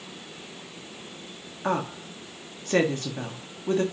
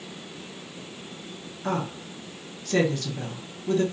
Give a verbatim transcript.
Ah, said Isabella, with a